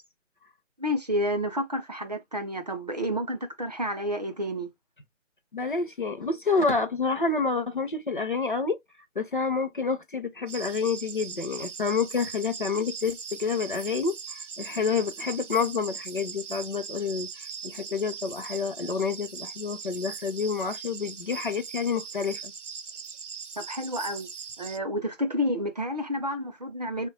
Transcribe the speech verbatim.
ماشي نفكّر في حاجات تانية، طَب إيه ممكن تقترحي عليَّ إيه تاني؟ بلاش يعني بُصّي هو بصراحة أنا ما بافهمش في الأغاني أوي، بس أنا ممكن أختي بتحب الأغاني دي جدًا يعني، فممكن أخلّيها تعمل لِك list كده بالأغاني الحلوة، هي بتحب تنظّم الحاجات دي، وساعات بقى تقول الحتّة دي هتبقى حلوة، الأغنية دي هتبقى حلوة في الدخلة دي وما أعرفش إيه، وبتجيب حاجات يعني مختلفة. طَب حلو أوي، آآ وتفتكري متهيأ لي إحنا بقى المفروض نعمل